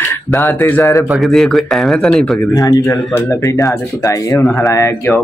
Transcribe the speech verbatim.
दाते सारे पकदी है, कोई एवं तो नहीं पकदी। हाँ जी बिल्कुल, लकड़ी ढा के पकाई है, उन्हें हलाया घ्यो